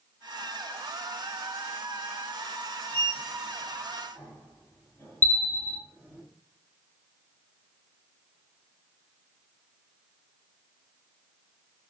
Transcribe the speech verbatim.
(no speech)